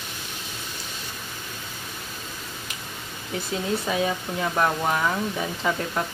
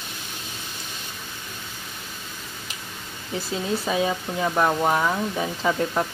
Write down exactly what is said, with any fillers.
Di sini saya punya bawang dan cabai